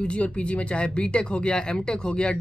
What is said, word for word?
UG और PG में चाहे बीटेक हो गया, एमटेक हो गया,